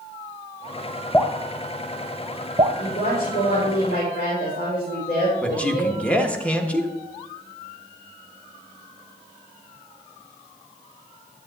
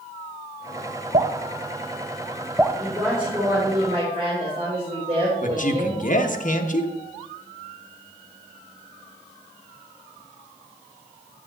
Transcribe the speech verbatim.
You want to go on being my friend as long as we live. But you can guess, can't you?